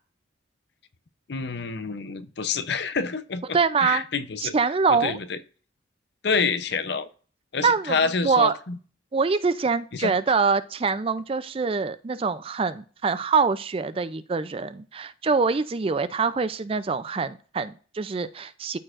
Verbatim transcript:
嗯，不是，不对吗？并不是，不对，乾隆？不对，对，乾隆，而且他就是说我他，我一直觉你说，觉得乾隆就是那种很很好学的一个人，就我一直以为他会是那种很很就是喜